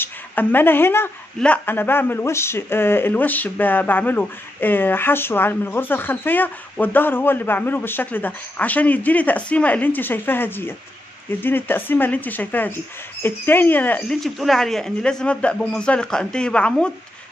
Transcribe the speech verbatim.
اما انا هنا لا، انا بعمل وش آه الوش بعمله آه حشو من الغرزه الخلفيه، والظهر هو اللي بعمله بالشكل ده عشان يديني تقسيمه اللي انت شايفاها ديت، يديني التقسيمه اللي انت شايفاها دي. الثانيه اللي انت بتقولي عليها ان لازم ابدا بمنزلقه انتهي بعمود،